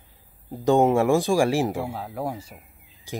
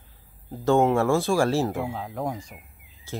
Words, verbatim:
Don Alonso Galindo. Don Alonso. ¿Quién